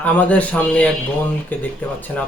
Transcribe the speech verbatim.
আমাদের সামনে এক বোনকে দেখতে পাচ্ছেন